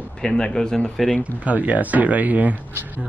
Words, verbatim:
pin that goes in the fitting. You can probably, yeah, see it right here. Yeah.